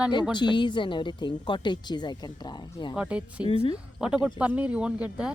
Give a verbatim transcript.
Then cheese and everything. Cottage cheese I can try. Yeah. Cottage cheese. Mm-hmm. What Cottage about cheese. Paneer? You won't get there?